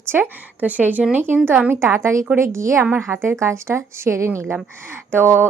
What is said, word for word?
তো সেই জন্যই কিন্তু আমি তাড়াতাড়ি করে গিয়ে আমার হাতের কাজটা সেরে নিলাম। তো